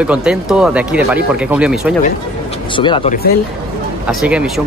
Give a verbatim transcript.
Estoy contento de aquí de París porque he cumplido mi sueño, que es subir a la Torre Eiffel. Así que misión